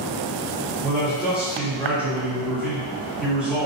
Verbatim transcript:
Well, as dusk came gradually over everything, he resolved